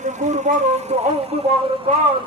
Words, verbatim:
Kurban oldu oldu bağrından.